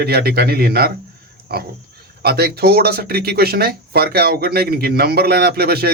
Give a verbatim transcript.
या ठिकाणी लिहिणार आहोत. आता एक थोडासा ट्रिकी क्वेश्चन आहे, फार काय अवघड नाही की नंबर लाईन आपल्यापाशी